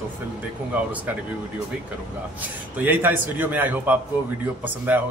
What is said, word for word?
तो फिल्म देखूंगा और उसका रिव्यू वीडियो भी करूंगा। तो यही था इस वीडियो में। आई होप आपको वीडियो पसंद आया हो।